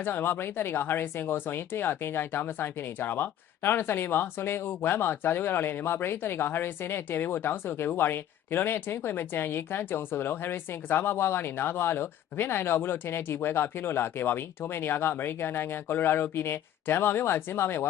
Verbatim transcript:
ကြောင့်မြန်မာပရိသတ်တွေကဟာရီဆင်ကိုဆိုရင်တွေ့ရတင်ကြိုင်ဒါမဆိုင်ဖြစ်နေကြတာပါ။၂၀၂၄မှာဆိုလင်းဦးဝမ်မှာဂျာကျိုးရတော့လေမြန်မာပရိသတ်တွေကဟာရီဆင်နဲ့တည်ပေးဖို့တောင်းဆိုခဲ့မှုပါတယ်။ဒီလိုနဲ့အထင်းခွေမကြံရေခမ်းကြုံဆိုလို့ဟာရီဆင်ကစားမပွားကနေနားသွားလို့မဖြစ်နိုင်တော့ဘူးလို့ထင်တဲ့ဒီပွဲကဖြစ်လို့လာခဲ့ပါပြီ။ထို့မဲ့နေရာကအမေရိကန်နိုင်ငံကော်လိုရာဒိုပြည်နယ်ဒန်မာမြို့မှာကျင်းပမဲ့